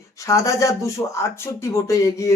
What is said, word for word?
সাত হাজার দুশো আটষট্টি ভোটে এগিয়ে